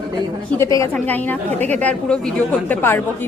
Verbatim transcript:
খিদে পেয়ে গেছে, আমি জানি না খেতে খেতে আর পুরো ভিডিও করতে পারবো কি